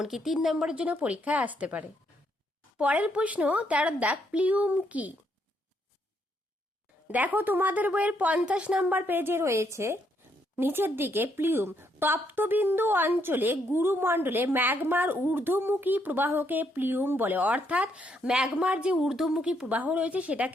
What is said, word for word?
এমনকি তিন নম্বরের জন্য পরীক্ষায় আসতে পারে। পরের প্রশ্ন তেরো দাগ, প্লিউম কি? দেখো তোমাদের বইয়ের পঞ্চাশ নাম্বার পেজে রয়েছে নিচের দিকে প্লিউম তপ্তবিন্দু অঞ্চলে গুরুমণ্ডলে ম্যাগমার ঊর্ধ্বমুখী প্রবাহকে প্লিউম বলে। অর্থাৎ ম্যাগমার যে ঊর্ধ্বমুখী প্রবাহ রয়েছে সেটাকে